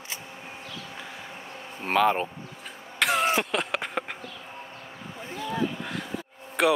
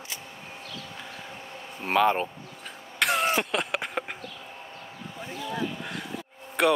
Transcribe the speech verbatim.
Model. What are you laughing at? Go.